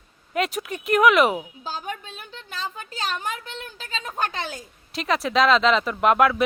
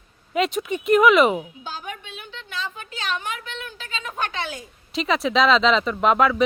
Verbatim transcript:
এই ছুটকি কি হলো? বাবার বেলুনটা না ফাটিয়ে আমার বেলুনটা কেন ফাটালে? ঠিক আছে দাঁড়া দাঁড়া, তোর বাবার